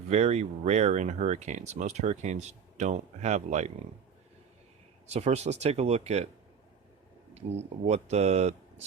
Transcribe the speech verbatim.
very rare in hurricanes. Most hurricanes don't have lightning. So first let's take a look at what the